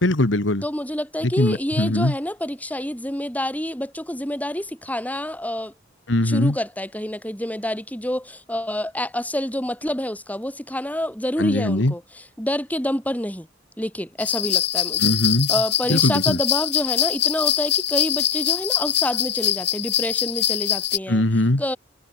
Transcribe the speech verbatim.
बिल्कुल, बिल्कुल। तो मुझे लगता है कि देखिए मैं ये हुँ, जो हुँ। है ना परीक्षा, ये ज़िम्मेदारी बच्चों को ज़िम्मेदारी सिखाना अ, हुँ, शुरू हुँ। करता है कहीं न कहीं ज़िम्मेदारी की जो अ, ए असल जो मतलब है उसका, वो सिखाना हाँ ज़रूरी जी, है हाँ जी। उनको, डर के दम पर नहीं, लेकिन ऐसा भी लगता है मुझे। हुँ, हुँ। अ, बिल्कुल, परीक्षा का बिल्कुल। दबाव जो है ना इतना होता है कि कई बच्चे जो है ना अवसाद में चले जाते हैं, डिप्रेशन में चले जाते हैं। हुँ, हुँ। क